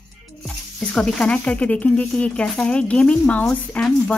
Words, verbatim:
इसको अभी कनेक्ट करके देखेंगे कि ये कैसा है। Gaming mouse M one